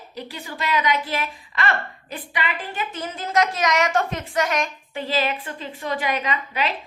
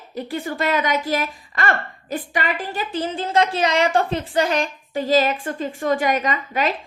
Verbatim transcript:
इक्कीस रुपए अदा किए। अब स्टार्टिंग के तीन दिन का किराया तो फिक्स है, तो ये एक्स फिक्स हो जाएगा, राइट।